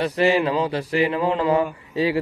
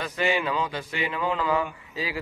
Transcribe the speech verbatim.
तस्मै नमो तस्मै नमो नमः। एक